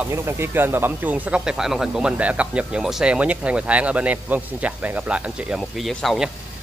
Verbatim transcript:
Nhấn nút đăng ký kênh và bấm chuông sát góc tay phải màn hình của mình để cập nhật những mẫu xe mới nhất theo ngày tháng ở bên em. Vâng, xin chào và hẹn gặp lại anh chị ở một video sau nhé.